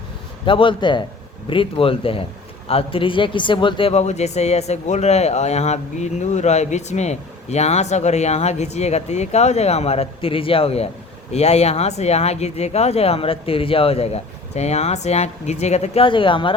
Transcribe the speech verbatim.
क्या बोलते हैं, वृत्त बोलते हैं। और त्रिज्या किसे बोलते हैं बाबू, जैसे ऐसे गोल रहे और यहाँ बिंदु रहे बीच में, यहाँ से अगर यहाँ खींचिएगा तो ये क्या हो जाएगा हमारा त्रिज्या हो गया, या यहाँ से यहाँ खींचिएगा क्या हो जाएगा हमारा त्रिज्या हो जाएगा। चाहे यहाँ से यहाँ खींचिएगा तो क्या हो जाएगा हमारा